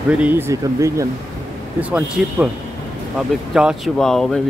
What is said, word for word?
Very easy, convenient. This one cheaper. Public charge about maybe